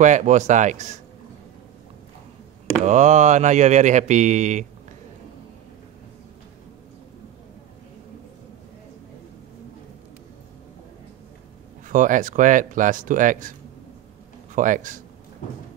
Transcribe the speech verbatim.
square both sides. Oh, now you are very happy. four x squared plus two x, four x.